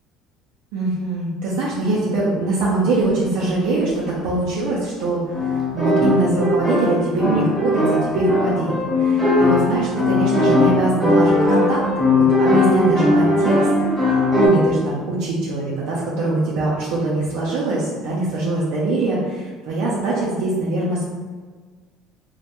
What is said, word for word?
Мгм. Ты знаешь, ну, я тебя на самом деле очень сожалею, что так получилось, что ну, вот именно из-за руководителя тебе приходится теперь уходить. И вот знаешь, ты, конечно же, не обязан налаживать контакт, вот объяснять даже контекст, ну или даже там учить человека, да, с которым у тебя что-то не сложилось, да, не сложилось доверие. Твоя задача здесь, наверное,